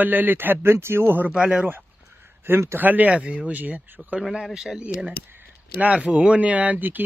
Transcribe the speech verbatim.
ولا اللي تحب انت وهرب على روحك، فهمت؟ خليها في وجهي، شكرا، ما نعرفش عليه انا، نعرفه هوني عندي كي